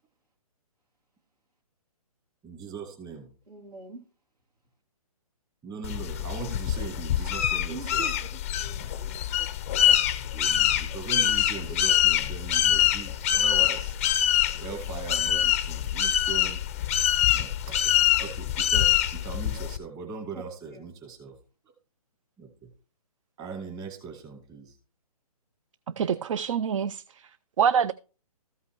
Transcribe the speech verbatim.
In Jesus' name. Amen. No, no, no. I want you to say it in Jesus' name. Because when you say in Jesus' name, then you may do otherwise. Hellfire and all these things. Brimstone. Okay, you can, you can mute yourself, but don't go downstairs. Mute yourself. Okay. Irony, next question, please. Okay, the question is, what are the